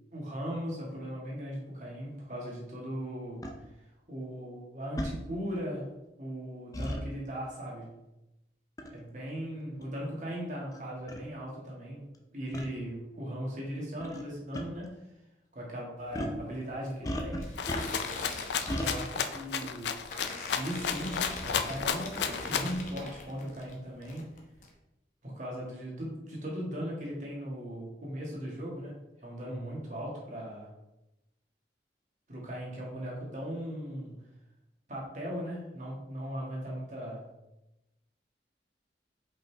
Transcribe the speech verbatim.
o Ramos é um problema bem grande pro Caim, por causa de todo o, a anticura, o dano que ele dá, sabe? É bem... O dano que o Caim dá, no caso, é bem alto também. E ele, o Ramos redireciona todo esse dano, né? Com aquela habilidade que ele tem. Isso é muito forte contra o Caim também. Por causa de, de, de todo o dano que ele tem no começo do jogo, né? É um dano muito alto para o Caim, que é um boneco tão papel, né? Não, não aguenta muita